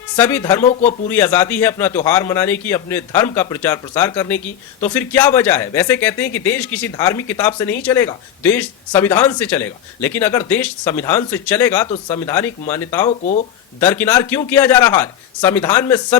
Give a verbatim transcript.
सभी धर्मों को पूरी आजादी है अपना त्योहार मनाने की, अपने धर्म का प्रचार प्रसार करने की, तो फिर क्या वजह है? वैसे कहते हैं कि देश किसी धार्मिक किताब से नहीं चलेगा, देश संविधान से चलेगा। लेकिन अगर देश संविधान से चलेगा तो संवैधानिक मान्यताओं को दरकिनार क्यों किया जा रहा है? संविधान में सब